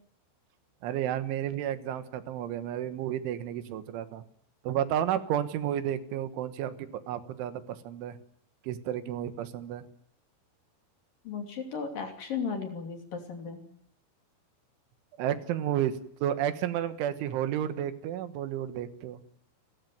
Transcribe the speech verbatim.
अरे यार मेरे भी एग्जाम्स खत्म हो गए, मैं भी मूवी देखने की सोच रहा था। तो बताओ ना, आप कौन सी मूवी देखते हो, कौन सी आपकी आपको ज्यादा पसंद है, किस तरह की मूवी पसंद है? मुझे तो एक्शन वाली मूवीज पसंद है। Action movies? तो एक्शन मतलब कैसी, हॉलीवुड देखते हो या बॉलीवुड देखते हो?